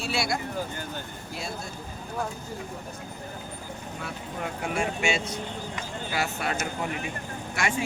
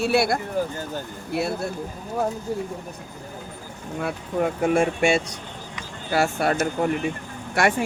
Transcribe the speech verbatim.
दिले का थोड़ा कलर पैच का साडर क्वालिटी काय